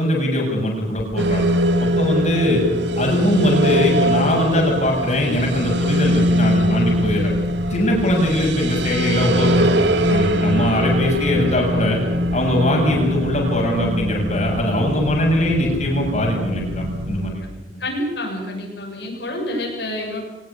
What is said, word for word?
வந்து வீடியோக்கள் மட்டும் கூட போடுறாங்க. அப்போ வந்து அதுவும் வந்து இப்போ நான் வந்து அதை பார்க்குறேன், எனக்கு அந்த புரிதல் இருக்கு, நான் அதை தாண்டி போயிடுறேன். சின்ன குழந்தைகளுக்கு இந்த செயலியெல்லாம் உபயோகப்படுத்துறாங்க. நம்ம அலைபேசியே இருந்தால் கூட அவங்க வாங்கி வந்து உள்ளே போகிறாங்க அப்படிங்கிறப்ப அது அவங்க மனநிலையை நிச்சயமாக பாதிக்கும் இல்லைங்களா? இந்த மாதிரி கண்டிப்பாங்க கண்டிப்பாங்க என் குழந்தை இப்போ என்னோட